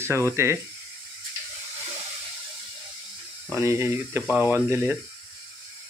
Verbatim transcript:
असं होते आणि हे ते पाव आणलेले आहेत.